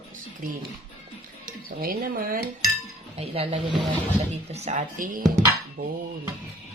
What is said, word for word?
cream. So, ngayon naman, ay ilalagay na natin pa dito sa ating bowl.